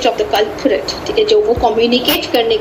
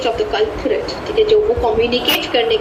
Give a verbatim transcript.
of the culprit, ठीक है, जो वो communicate करने